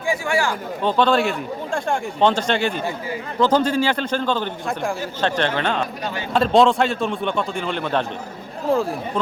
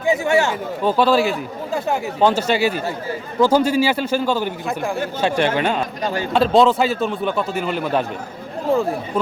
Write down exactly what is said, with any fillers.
ও কত করে কেজি? পঞ্চাশ টাকা কেজি। প্রথম যেদিন নিয়ে আসছিলেন সেদিন কত করে বিক্রি করছিলেন? ষাট টাকা করে না? আমাদের বড় সাইজের তরমুজগুলো কতদিন হলে মধ্যে আসবে? পনেরো দিন।